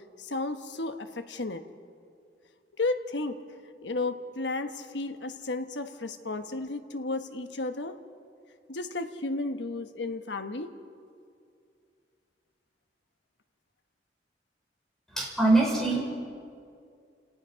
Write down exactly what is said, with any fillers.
Sounds so affectionate. Do you think, you know, plants feel a sense of responsibility towards each other? Just like human do's in family? Honestly,